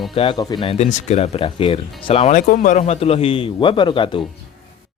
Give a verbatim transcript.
Semoga covid sembilan belas segera berakhir. Assalamualaikum warahmatullahi wabarakatuh.